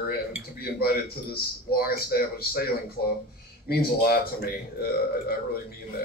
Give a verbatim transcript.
And to be invited to this long-established sailing club means a lot to me. Uh, I, I really mean that.